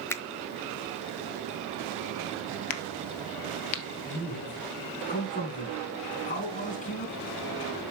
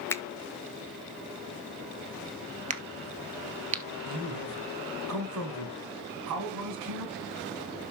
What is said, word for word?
Come from him. How old was Kino?